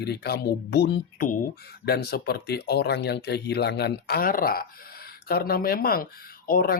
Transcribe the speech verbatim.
diri kamu buntu dan seperti orang yang kehilangan arah. Karena memang orang